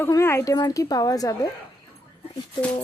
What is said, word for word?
এরকমই আইটেম আর কি পাওয়া যাবে। তো